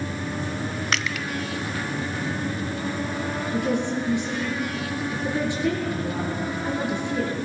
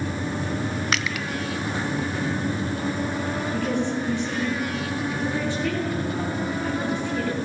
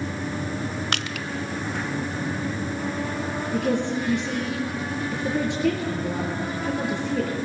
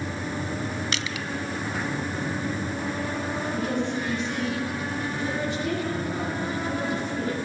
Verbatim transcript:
I guess you can see the bridge did have a light. I can see it.